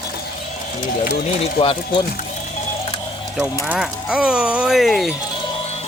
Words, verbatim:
นี่เดี๋ยวดูนี่ดีกว่าทุกคนเจ้าม้าเอ้ย